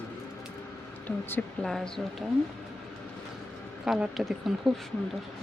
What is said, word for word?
এটা হচ্ছে প্লাজোটা, কালারটা দেখুন খুব সুন্দর।